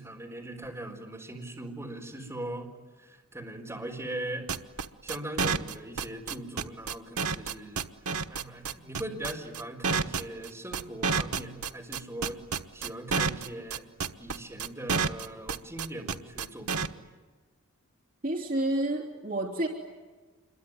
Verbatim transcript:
场那边去看看有什么新书，或者是说可能找一些相当有名的一些著作，然后可能就是你会比较喜欢看一些生活方面，还是说喜欢看一些以前的经典文学作品？其实我最